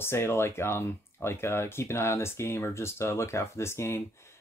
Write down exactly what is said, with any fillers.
say to like um like uh, keep an eye on this game or just uh, look out for this game.